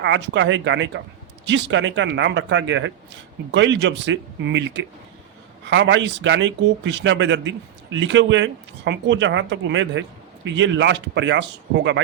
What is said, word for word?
आज का है गाने का, जिस गाने का नाम रखा गया है गइल जब से मिलके। हाँ भाई, इस गाने को कृष्णा बेदर्दी लिखे हुए हैं। हमको जहाँ तक उम्मीद है ये लास्ट प्रयास होगा भाई।